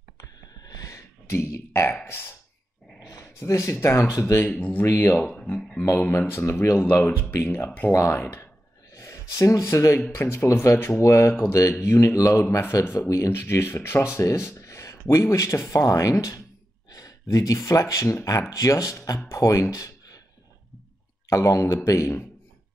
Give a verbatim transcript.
dx. So this is down to the real moments and the real loads being applied. Similar to the principle of virtual work or the unit load method that we introduced for trusses, we wish to find the deflection at just a point along the beam.